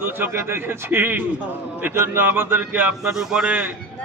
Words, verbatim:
চোখে দেখেছি, এজন্য আমাদেরকে আপনার উপরে